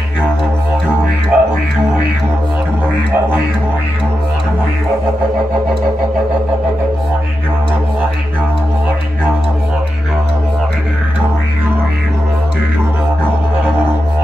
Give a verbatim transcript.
(no speech)